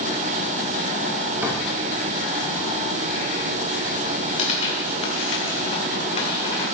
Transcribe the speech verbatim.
(no speech)